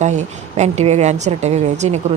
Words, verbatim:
आहे. पॅन्टी वेगळे आणि शर्ट वेगळे, जेणेकरून